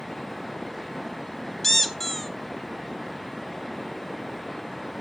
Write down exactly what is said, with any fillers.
(no speech)